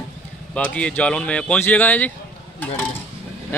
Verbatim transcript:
बाकी ये जालौन में कौन सी जगह है जी?